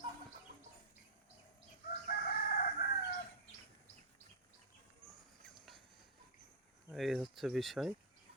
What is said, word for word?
এই হচ্ছে বিষয়।